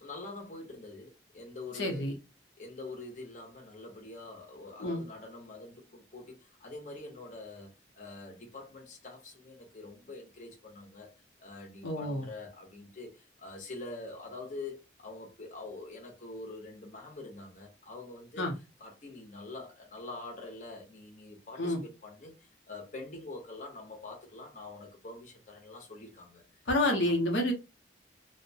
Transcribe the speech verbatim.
நல்லா தான் போயிட்டு இருந்தது. எந்த ஒரு சரி. எந்த ஒரு இது இல்லாம நல்லபடியா ஒ அதாவது ம். நடனம் அதுன்ட்டு போ போட்டி அதே மாரி என்னோட அ டிபார்ட்மெண்ட் ஸ்டாஃப்ஸுமே எனக்கு ரொம்ப என்கரேஜ் பண்ணாங்க. அ "நீ ஓ! பண்ற" அப்படின்ட்டு. அ சில அதாவது அவங்க பெ அவ் எனக்கு ஒரு ரெண்டு மேம் இருந்தாங்க. அவங்க வந்து, ஆ. "கார்த்தி நீ நல்லா நல்லா ஆடுறல்ல, நீ நீ ம். பார்ட்டிசிபேட் பண்ணு. அ பெண்டிங் வொர்க் எல்லாம் நம்ம பார்த்துக்கலாம். நான் உனக்கு பெர்மிஷன் தரேன்லாம்" சொல்லியிருக்காங்க. பரவாயில்லையே! அ இந்த மாரி